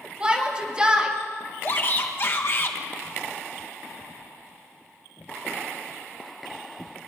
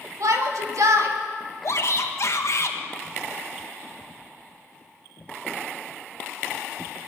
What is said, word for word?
Why won't you die? What are you doing?